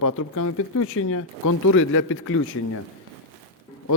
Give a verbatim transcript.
патрубками підключення, контури для підключення